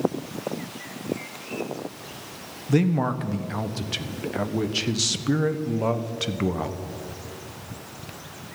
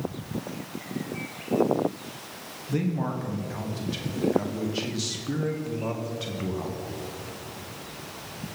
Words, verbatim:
They mark the altitude at which his Spirit loved to dwell.